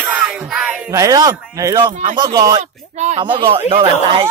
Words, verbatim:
Nghỉ luôn, nghỉ luôn, không có gọi, không có gọi đôi bàn tay.